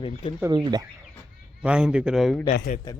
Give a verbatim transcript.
કેમ તો ઉડા વાહિંદુ કરવા ઉડા છે તને